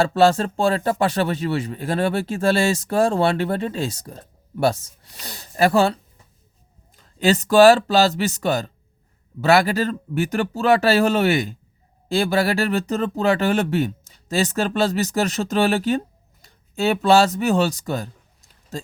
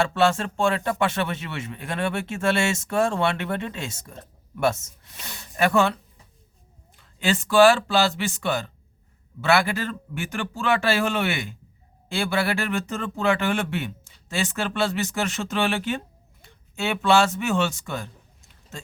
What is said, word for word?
আর প্লাসের পরেরটা পাশাপাশি বসবে, এখানে হবে কি তাহলে এ স্কোয়ার ওয়ান ডিভাইডেড এ স্কোয়ার, বাস। এখন এ স্কোয়ার প্লাস বি স্কোয়ার ব্র্যাকেটের ভিতরে পুরাটাই হলো এ, এ ব্র্যাকেটের ভিতরে পুরাটাই হলো বি, তো এ স্কোয়ার প্লাস বি স্কোয়ার সূত্র হলো কি এ প্লাস বি হোল স্কোয়ার। তো